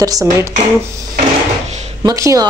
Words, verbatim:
तर समेटती हूँ। मक्खियाँ